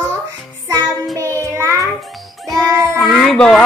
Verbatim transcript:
sembilan, delapan. Ini bawa